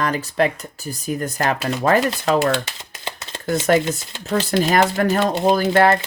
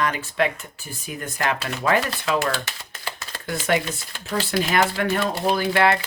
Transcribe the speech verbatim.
not expect to see this happen. Why the Tower? Because it's like this person has been holding back.